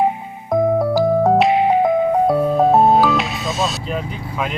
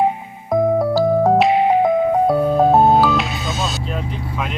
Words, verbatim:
Sabah geldik. Hani